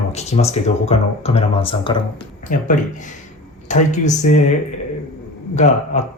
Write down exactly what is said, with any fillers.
聞きますけど、他のカメラマンさんからもやっぱり耐久性があっ